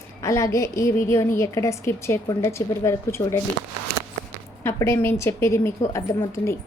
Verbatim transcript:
అలాగే ఈ వీడియోని ఎక్కడ స్కిప్ చేయకుండా చివరి వరకు చూడండి, అప్పుడే మేము చెప్పేది మీకు అర్థమవుతుంది.